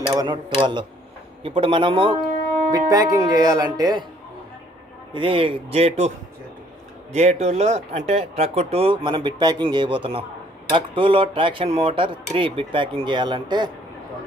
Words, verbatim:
Eleven twelve. ఇప్పుడు మనము bit packing చేయాలంటే ఇది జే టూ జే టూలో అంటే ట్రక్ టూ మనం బిట్ ప్యాకింగ్ చేయబోతున్నాం. ట్రక్ టూలో traction motor three bit packing చేయాలంటే